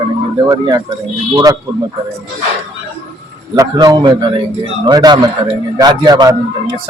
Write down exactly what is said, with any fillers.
करेंगे, देवरिया करेंगे, गोरखपुर में करेंगे, लखनऊ में करेंगे, नोएडा में करेंगे, गाजियाबाद में करेंगे,